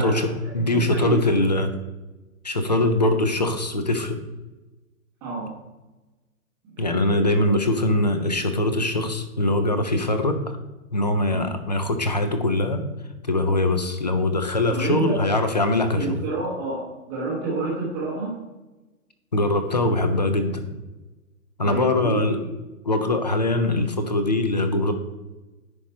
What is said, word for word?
وش- دي وشطارة ال شطارة برضو الشخص بتفرق. اه. يعني أنا دايما بشوف إن الشطارة الشخص اللي هو بيعرف يفرق، إن هو ما ي- ما ياخدش حياته كلها تبقى هواية بس، لو دخلها في طب انت شغل هيعرف يعملها كشغل. القراءة جربت هواية القراءة؟ جربتها وبحبها جدا. أنا كويس. بقرا بقرأ حاليا الفترة دي اللي هي جغرافيا